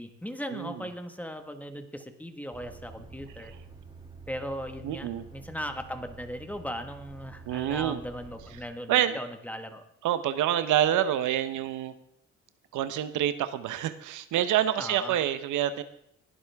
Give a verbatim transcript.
Minsan okey Hmm. lang sa pag-nanonood ka sa T V o kaya sa computer. Pero yun nga, Mm. minsan nakakatamad na din. Ikaw ba anong Hmm. nararamdaman mo 'pag nanonood Well, ka o naglalaro? oo 'pag ako naglalaro ayan yung concentrate ako ba. Medyo ano kasi ako, Oo. eh, sabihin natin